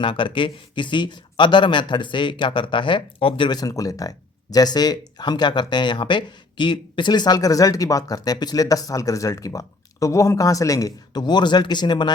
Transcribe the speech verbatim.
ना करके किसी अदर मेथड से क्या करता है, ऑब्जर्वेशन को लेता है। जैसे हम क्या करते हैं यहाँ पे कि पिछले साल के रिजल्ट की बात करते हैं, पिछले दस साल के रिजल्ट की बात, तो वो हम कहाँ से लेंगे, तो वो रिजल्ट किसी ने बनाया